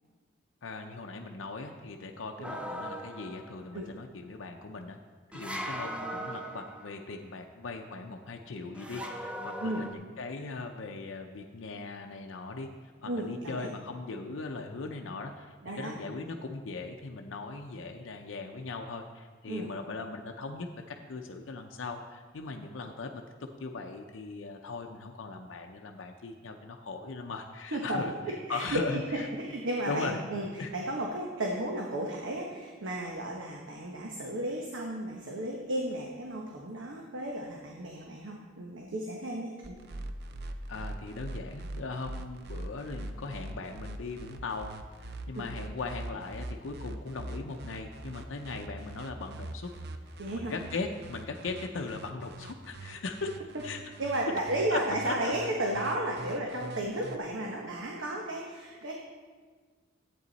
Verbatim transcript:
À, như hồi nãy mình nói á, thì để coi cái mâu thuẫn đó là cái gì á, thường thì mình sẽ nói chuyện với bạn của mình á. Ví dụ như cái mâu thuẫn lặt vặt về tiền bạc, vay khoảng một hai triệu gì đi, hoặc là Ừm. những cái, a, về, à, việc nhà này nọ đi, hoặc là Ừm, đi chơi mà đấy. không giữ lời hứa này nọ đó, thì Đấy, cái đó đấy. giải quyết nó cũng dễ, thì mình nói dễ dàng dàng với nhau thôi. Thì mà Ừm. vậy là mình đã thống nhất về cách cư xử cho lần sau, nếu mà những lần tới mà tiếp tục như vậy thì, à, thôi mình hông còn làm bạn nữa, làm bạn chi nhau cho nó khổ, cho nó mệt. Ừ, ờ, Nhưng nhưng mà đúng rồi. bạn, ừm, bạn có một cái tình huống nào cụ thể á, mà, gọi là, bạn đã xử lý xong, bạn xử lý êm đẹp cái mâu thuẫn đó với, gọi là, bạn bè bạn hông? Ừm, bạn chia sẻ thêm đi. Ừm. À, thì đơn giản, ơ, hôm bữa thì có hẹn bạn mình đi Vũng Tàu, nhưng mà Ừm. hẹn qua hẹn lại á thì cuối cùng cũng đồng ý một ngày, nhưng mà tới ngày bạn mình nói là bận đột xuất. Vậy Mình hả? rất ghét, mình rất ghét cái từ là bận đột xuất. Nhưng mà tại lý do tại sao bạn ghét cái từ đó là, kiểu là, trong tiềm thức của bạn là nó đã có cái cái